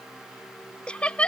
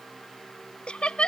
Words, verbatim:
(no speech)